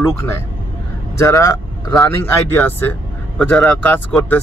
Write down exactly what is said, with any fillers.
Look নেয়। যারা running idea আছে বা যারা কাজ করতে